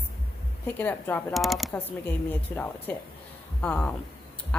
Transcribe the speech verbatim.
pick it up, drop it off. Customer gave me a two dollar tip. Um,